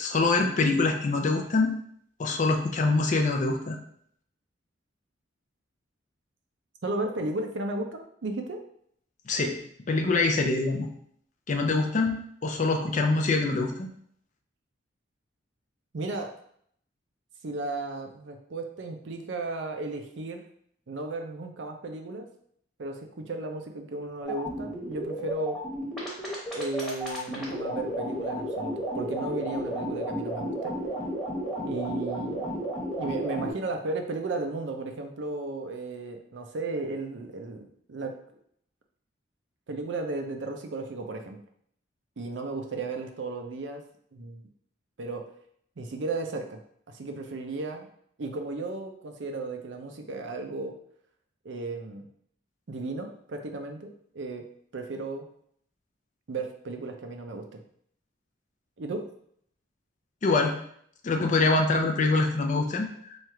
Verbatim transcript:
¿Solo ver películas que no te gustan? ¿O solo escuchar música que no te gusta? ¿Solo ver películas que no me gustan? ¿Dijiste? Sí, películas y series, digamos. ¿Que no te gustan? ¿O solo escuchar música que no te gusta? Mira, si la respuesta implica elegir no ver nunca más películas, pero sí escuchar la música que a uno no le gusta, yo prefiero eh, no ver películas en absoluto, porque no vería una película que a mí no me guste. Y, y me, me imagino las peores películas del mundo, por ejemplo, eh, no sé, el, el, la películas de, de terror psicológico, por ejemplo. Y no me gustaría verlas todos los días, pero ni siquiera de cerca. Así que preferiría, y como yo considero de que la música es algo eh, divino prácticamente, eh, prefiero ver películas que a mí no me gusten. ¿Y tú? Igual, creo que podría aguantar ver películas que no me gusten,